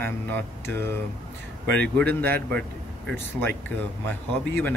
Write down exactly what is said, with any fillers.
I'm not uh, very good in that, but it's like uh, my hobby. When